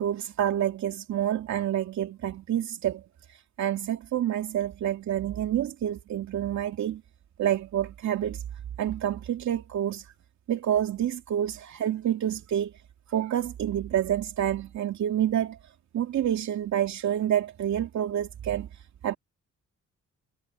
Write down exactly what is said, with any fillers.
hopes are like a small and like a practice step and set for myself like learning a new skills, improving my day, like work habits and complete like course because these goals help me to stay focused in the present time and give me that motivation by showing that real progress can